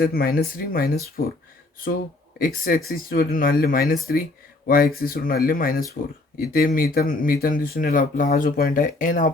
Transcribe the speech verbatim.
Minus three minus four. So x ॲक्सिसवरून आलेले minus three, Y ॲक्सिसवरून आलेले minus four. इथे मिळताना मिळताना दिसून येईल आपला हा जो पॉईंट आहे एन हा